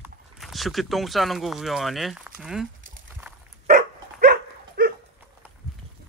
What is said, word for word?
새끼 똥 싸는 거 구경하니? 응?